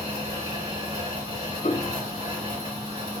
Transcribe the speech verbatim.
(no speech)